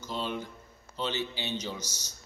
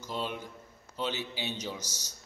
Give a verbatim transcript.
called Holy Angels.